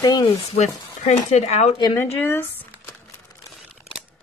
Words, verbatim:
things with printed out images.